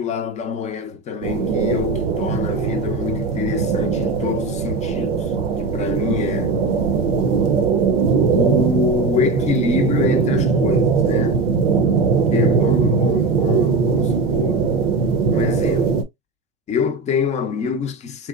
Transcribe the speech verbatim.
o lado da moeda também, que é o que torna a vida muito interessante em todos os sentidos, que para mim é o equilíbrio entre as coisas, né? É, vamos, vamos, vamos, vamos supor um exemplo. Eu tenho amigos que